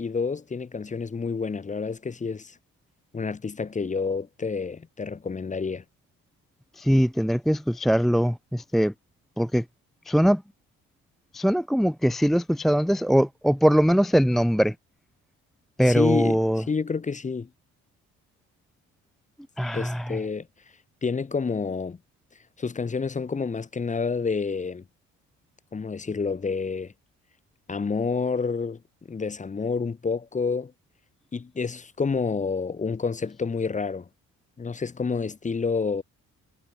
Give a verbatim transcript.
Y dos, tiene canciones muy buenas. La verdad es que sí es un artista que yo te, te recomendaría. Sí, tendré que escucharlo, este, porque suena, suena como que sí lo he escuchado antes, o, o por lo menos el nombre, Sí, pero, sí, yo creo que sí. ay, Este, tiene como, sus canciones son como más que nada de, ¿cómo decirlo? De amor, desamor un poco, y es como un concepto muy raro. No sé, es como estilo